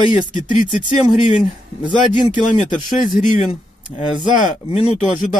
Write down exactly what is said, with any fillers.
Поездки тридцать семь гривен, за один километр шесть гривен, за минуту ожидания